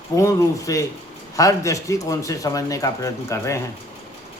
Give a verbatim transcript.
पूर्ण रूप से हर दृष्टिकोण से समझने का प्रयत्न कर रहे हैं।